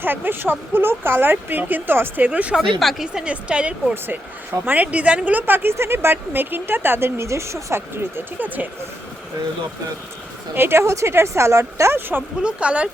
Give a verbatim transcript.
থাকবে সবগুলো colour print কিন্তু অস্থির, এগুলো সবই পাকিস্তানি স্টাইলের কোর্সের, মানে ডিজাইনগুলো পাকিস্তানি বাট মেকিংটা তাদের নিজস্ব ফ্যাক্টরিতে, ঠিক আছে। এটা হচ্ছে এটার সালোয়ারটা, সবগুলো কালার